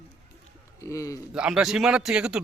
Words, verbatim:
আমরা সীমানার থেকে